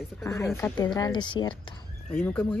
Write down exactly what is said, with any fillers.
Ajá, en Catedral, es cierto. Ahí nunca hemos ido.